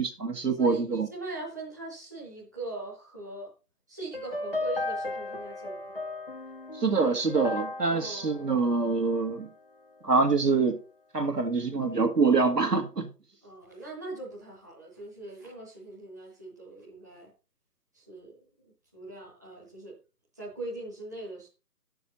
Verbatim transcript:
尝试过这种。西班牙分它是一个合是一个合规的食品添加剂吗？是的，是的，但是呢，好像就是他们可能就是用的比较过量吧。哦，那那就不太好了，就是任何食品添加剂都应该是足量，呃，就是在规定之内的